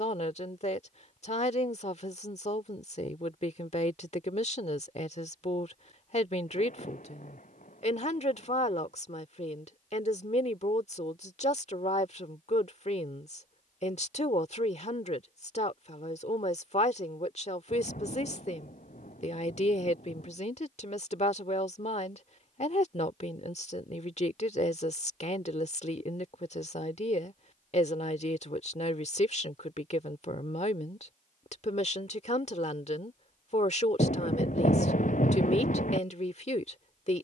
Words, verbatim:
honoured, and that tidings of his insolvency would be conveyed to the commissioners at his board had been dreadful to him. An hundred firelocks, my friend, and as many broadswords just arrived from good friends, and two or three hundred stout fellows almost fighting which shall first possess them. The idea had been presented to Mister Butterwell's mind, and had not been instantly rejected as a scandalously iniquitous idea, as an idea to which no reception could be given for a moment. Permission to come to London, for a short time at least, to meet and refute the